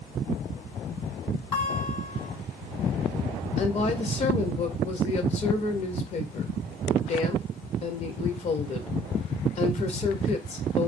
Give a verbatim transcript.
And by the sermon book was the Observer newspaper, damp and neatly folded, and for Sir Pitt's